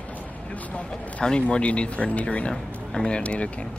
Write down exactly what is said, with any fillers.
How many more do you need for a Nidorino? I'm gonna need a king.